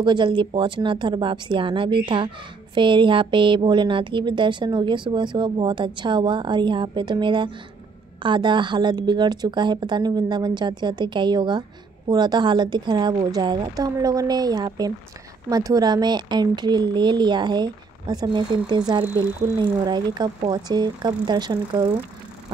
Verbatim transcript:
को जल्दी पहुंचना था और वापसी आना भी था। फिर यहाँ पे भोलेनाथ की भी दर्शन हो गया सुबह सुबह, बहुत अच्छा हुआ। और यहाँ पे तो मेरा आधा हालत बिगड़ चुका है, पता नहीं वृंदावन जाते जाते क्या ही होगा, पूरा तो हालत ही ख़राब हो जाएगा। तो हम लोगों ने यहाँ पे मथुरा में एंट्री ले लिया है, बस हमें इंतज़ार बिल्कुल नहीं हो रहा है कि कब पहुँचे, कब दर्शन करूँ।